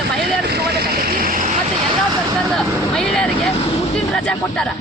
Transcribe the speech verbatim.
ಮಹಿಳೆಯರಿಗೆ ತಗೋಬೇಕಾಗೈತಿ. ಮತ್ತು ಎಲ್ಲ ಸರ್ಕಾರದ ಮಹಿಳೆಯರಿಗೆ ಹುಟ್ಟಿನ ರಜೆ ಕೊಟ್ಟಾರ.